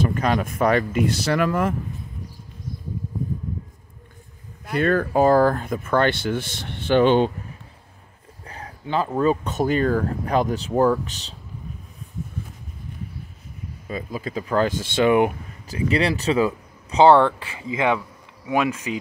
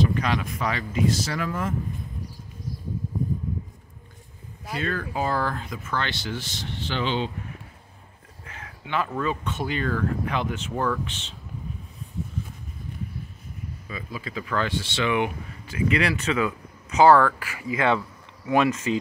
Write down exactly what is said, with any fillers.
some kind of five D cinema. Here are the prices. So not real clear how this works, but look at the prices. So to get into the park, you have one fee,